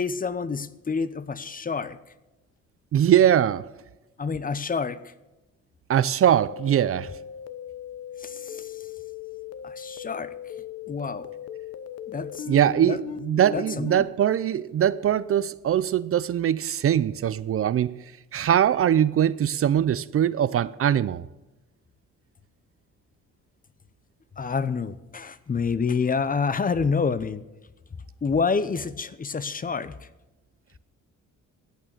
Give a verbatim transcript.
They summon the spirit of a shark. Yeah, I mean, a shark. a shark. Yeah, A shark. Wow. That's yeah. that. It, that That's i- something. that part i- that part does also doesn't make sense as well. I mean, how are you going to summon the spirit of an animal? I don't know. Maybe uh, I don't know. I mean, why is a ch- is a shark?